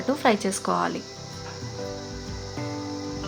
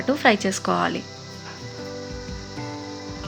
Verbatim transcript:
Fry చేసుకోవాలి.